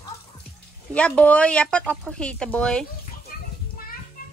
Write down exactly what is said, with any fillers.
Yeah boy, yeah, put up here, boy.